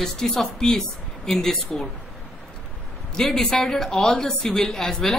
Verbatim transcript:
justice of peace in this court. They decided all the civil as well as